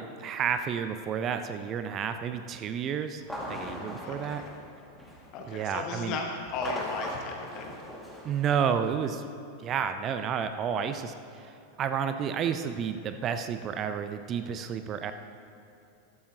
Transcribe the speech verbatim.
half a year before that, so a year and a half, maybe two years, like a year before that. Okay, yeah, so this I mean, is not all your life type of thing. No, it was, yeah, no, not at all. I used to, ironically, I used to be the best sleeper ever, the deepest sleeper ever.